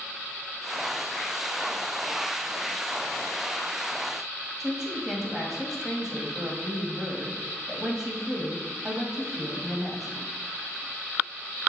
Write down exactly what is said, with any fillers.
So she began to act so strangely for a brooding bird that when she flew I went to feel in the nest.